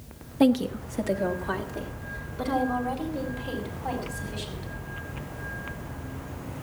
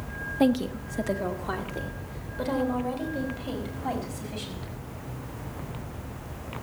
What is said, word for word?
Thank you, said the girl quietly, but I have already been paid quite sufficient.